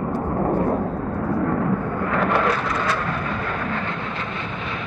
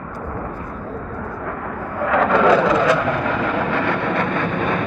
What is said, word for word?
(no speech)